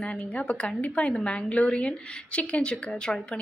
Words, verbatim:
நீங்கள் அப்போ கண்டிப்பாக இந்த மேங்களூரியன் சிக்கன் சுக்கா ட்ரை பண்ணி